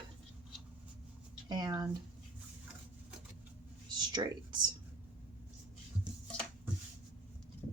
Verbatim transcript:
and straight.